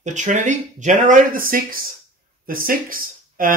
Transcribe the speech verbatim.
The Trinity generated the six. The six